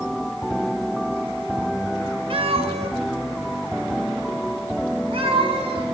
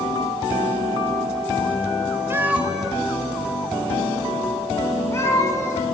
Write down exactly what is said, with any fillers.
(no speech)